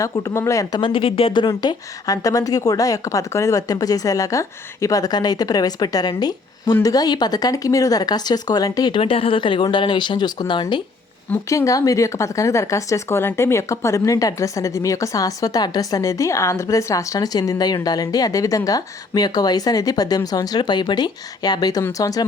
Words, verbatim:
కుటుంబంలో ఎంతమంది విద్యార్థులు ఉంటే అంతమందికి కూడా ఈ యొక్క పథకం అనేది వర్తింపజేసేలాగా ఈ పథకాన్ని అయితే ప్రవేశపెట్టారండి. ముందుగా ఈ పథకానికి మీరు దరఖాస్తు చేసుకోవాలంటే ఎటువంటి అర్హతలు కలిగి ఉండాలనే విషయం చూసుకుందామండి. ముఖ్యంగా మీరు యొక్క పథకానికి దరఖాస్తు చేసుకోవాలంటే మీ యొక్క పర్మనెంట్ అడ్రస్ అనేది, మీ యొక్క శాశ్వత అడ్రస్ అనేది ఆంధ్రప్రదేశ్ రాష్ట్రానికి చెందిందై ఉండాలండి. అదేవిధంగా మీ యొక్క వయసు అనేది పద్దెనిమిది సంవత్సరాలు పైబడి యాభై తొమ్మిది సంవత్సరాల